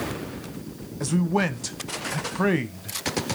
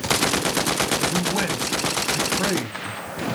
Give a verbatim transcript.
As we went, he prayed.